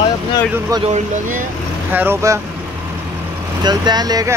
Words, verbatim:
अपने अर्जुन को जोड़ लेंगे खैरों पे, चलते हैं लेके।